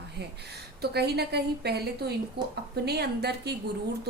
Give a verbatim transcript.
है। तो कहीं ना कहीं पहले तो इनको अपने अंदर की गुरूर